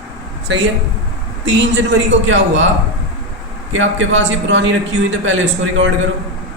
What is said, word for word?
सही है। तीन जनवरी को क्या हुआ कि आपके पास ये पुरानी रखी हुई, तो पहले उसको रिकॉर्ड करो।